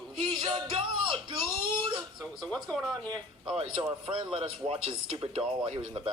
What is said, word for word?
He's a dog, dude! So, so what's going on here? Alright, so our friend let us watch his stupid doll while he was in the back.